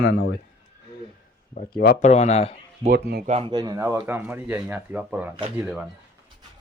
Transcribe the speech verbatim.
ના હોય બાકી વાપરવાના બોટનું કામ કરીને આવા કામ મળી જાય ત્યાંથી વાપરવાના કાઢી લેવાના